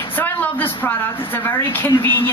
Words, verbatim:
So I love this product. It's a very convenient